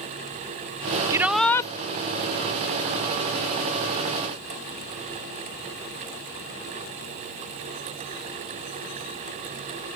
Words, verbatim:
Get off!